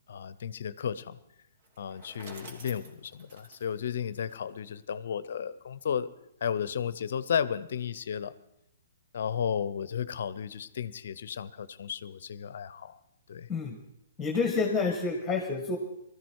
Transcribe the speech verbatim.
呃，定期的课程，呃，去练舞什么的。所以我最近也在考虑，就是等我的工作，还有我的生活节奏再稳定一些了，然后我就会考虑就是定期地去上课，重拾我这个爱好，对。嗯，你这现在是开始做